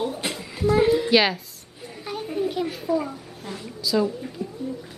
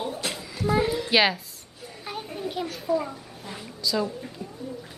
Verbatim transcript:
Mommy? Yes. I think I'm full. So,